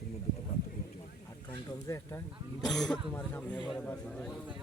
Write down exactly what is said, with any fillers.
মধ্যে তো পার্থক্য আর টমটম যে একটা তোমার সামনে ঘরে বাড়ছে